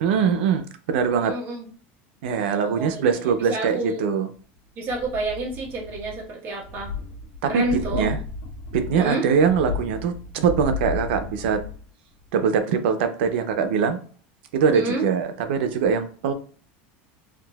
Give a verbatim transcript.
Mhm mhm, benar banget. Mhm. Ya lagunya Oh sebelas dua belas bisa kayak aku gitu. bisa aku bayangin sih genrenya seperti apa. Tapi Keren tuh. beatnya, beatnya ada Mhm. yang lagunya tuh cepet banget kayak kakak bisa double tap triple tap tadi yang kakak bilang itu ada juga. Mhm. Tapi ada juga yang pel